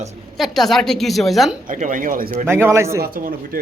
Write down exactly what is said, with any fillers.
একটা আছে আরেকটা কি হইছে ভাইজান? একটা ভাঙা ফলাইছে ভাই। ভাঙা ফলাইছে?